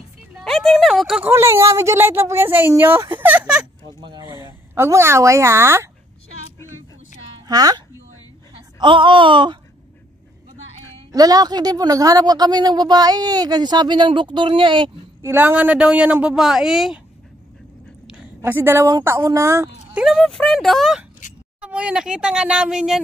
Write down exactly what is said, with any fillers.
Eh, tingnan mo, kakulay nga. Medyo light lang po yan sa inyo. Huwag mag-away ha. Huwag mag-away ha. Siya, pure po siya. Ha? Pure. Oo. Babae. Lalaki din po. Naghanap ka kami ng babae eh. Kasi sabi ng doktor niya eh, kailangan na daw niya ng babae. Kasi dalawang taon na. Tingnan mo friend oh. Nakita nga namin yan.